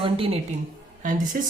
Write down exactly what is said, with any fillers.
seventeen eighteen and this is